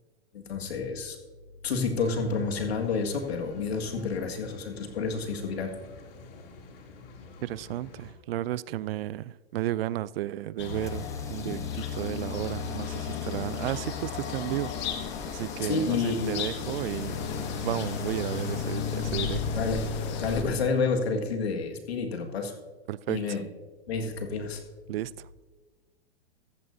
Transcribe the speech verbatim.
Entonces, sus TikToks son promocionando eso, pero videos súper graciosos. Entonces, por eso se hizo viral. Interesante. La verdad es que me, me dio ganas de, de ver un directito de él ahora. No sé si estará. Ah, sí, justo está en vivo. Así que Sí, fácil te y dejo y vamos, voy a ir a ver ese, ese directo. dale, dale, pues a ver, voy a buscar el clip de Speedy y te lo paso. Y Perfecto. me, me dices qué opinas. Listo.